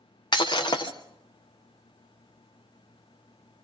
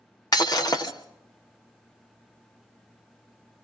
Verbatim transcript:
(no speech)